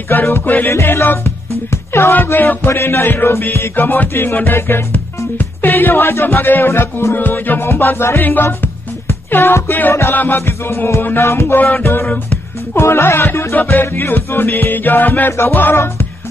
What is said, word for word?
Karu kweli nilo Yawago pori Nairobi kamoti ngondeke Pinyo wacho mageo na kuru Jo Mombasa ringo Yawago dalama Kisumu na mgoyo nduru Ulaya duto pergi usuni Ja Amerika waro